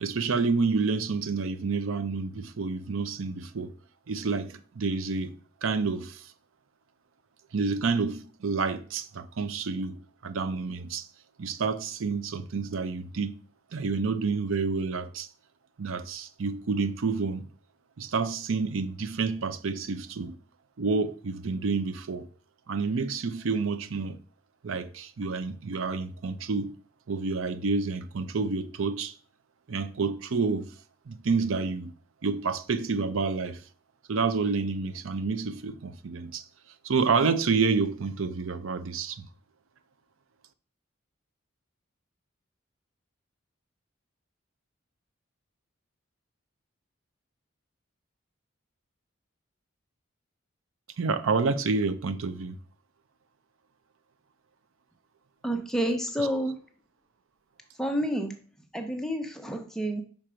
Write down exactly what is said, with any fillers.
especially when you learn something that you've never known before, you've not seen before. It's like there is a kind of there's a kind of light that comes to you at that moment. You start seeing some things that you did that you were not doing very well at, that you could improve on. You start seeing a different perspective to what you've been doing before, and it makes you feel much more like you are in, you are in control of your ideas, you're in control of your thoughts, you're in control of the things that you your perspective about life. So that's what learning makes, and it makes you feel confident. So I'd like to hear your point of view about this too. Yeah, I would like to hear your point of view. Okay, so for me, I believe, okay,